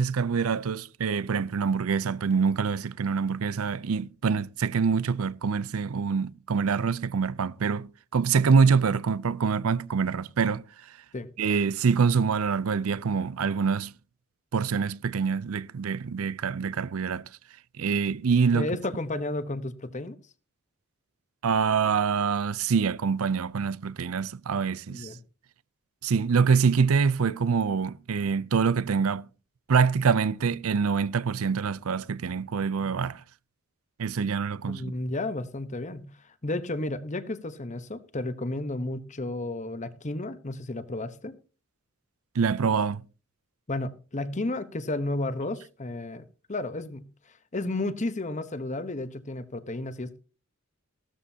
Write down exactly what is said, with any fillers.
es carbohidratos, eh, por ejemplo, una hamburguesa, pues nunca le voy a decir que no a una hamburguesa. Y bueno, sé que es mucho peor comerse un, comer arroz que comer pan, pero co- sé que es mucho peor comer, comer pan que comer arroz, pero Sí. eh, sí consumo a lo largo del día como algunas porciones pequeñas de, de, de, car- de carbohidratos. Eh, y lo Eh, que... ¿Esto acompañado con tus proteínas? Ah, sí, acompañado con las proteínas a Ya. veces. Sí, lo que sí quité fue como eh, todo lo que tenga prácticamente el noventa por ciento de las cosas que tienen código de barras. Eso ya no lo consumo. Mm, Ya, bastante bien. De hecho, mira, ya que estás en eso, te recomiendo mucho la quinoa. No sé si la probaste. La he probado. Bueno, la quinoa, que es el nuevo arroz, eh, claro, es, es muchísimo más saludable y de hecho tiene proteínas y es